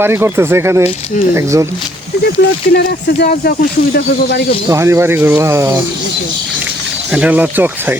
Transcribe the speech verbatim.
বাড়ি করতেছে এখানে একজন, এই যে প্লট কিনে রাখছে, যা যখন সুবিধা করবো বাড়ি করবো, তখনই বাড়ি করবো। হ্যাঁ, এটা হলো চক সাইড।